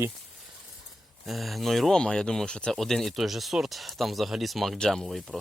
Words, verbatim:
Нойрома, я думаю, що це один і той же сорт, там взагалі смак джемовий просто.